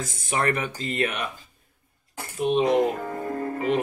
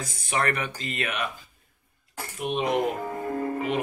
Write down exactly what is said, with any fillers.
Sorry about the uh, the little the little